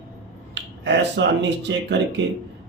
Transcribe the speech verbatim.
ऐसा निश्चय करके